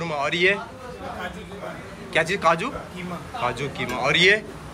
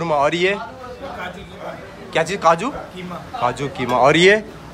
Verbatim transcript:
और ये क्या चीज़? काजू कीमा। काजू कीमा। और ये